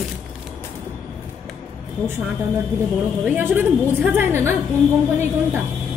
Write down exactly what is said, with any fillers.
ও ষাট আনার দিলে বড় হবে, আসলে তো বোঝা যায় না না কোন কোম্পানির কোনটা।